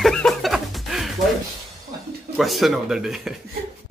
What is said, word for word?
Question of the day.